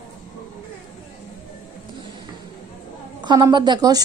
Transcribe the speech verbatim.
খ নম্বর দেখো